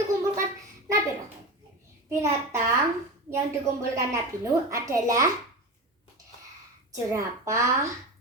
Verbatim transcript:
Dikumpulkan Nabi Nuh. Binatang yang dikumpulkan Nabi Nuh adalah jerapah,